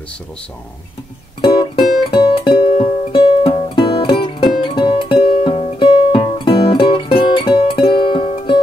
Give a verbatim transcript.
This little song.